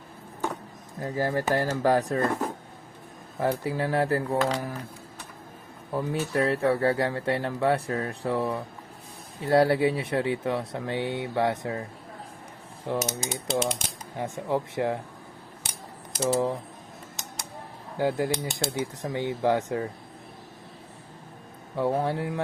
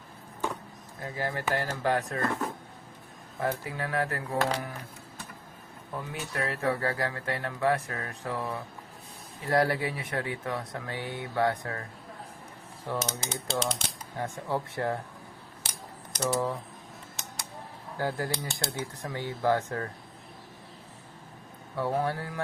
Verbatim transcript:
Nagamit tayo ng buzzer. Para tingnan natin kung home meter, ito gagamit tayo ng buzzer. So ilalagay nyo siya rito sa may buzzer. So ito nasa off siya. So dadalhin nyo siya dito sa may buzzer. O kung ano naman